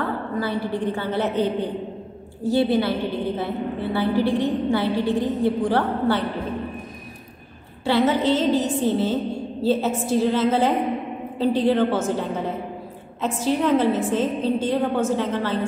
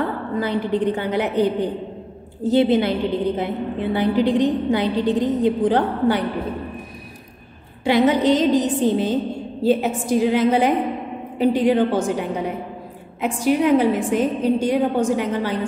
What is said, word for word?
Ninety degree का angle है ए पे, ये भी नाइन्टी डिग्री का है, ये नाइन्टी डिग्री नाइन्टी डिग्री, ये पूरा ninety degree. Triangle A D C में ये एक्सटीरियर एंगल है, इंटीरियर अपोजिट एंगल है। एक्सटीरियर एंगल में से इंटीरियर अपोजिट एंगल माइनस